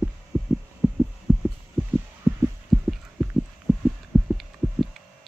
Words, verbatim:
(no speech)